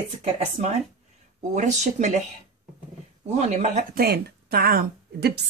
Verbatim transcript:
سكر اسمر ورشه ملح، وهون ملعقتين طعام دبس